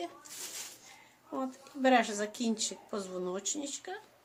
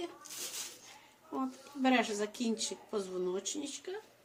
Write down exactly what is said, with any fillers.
От, береш за кінчик позвоночничка.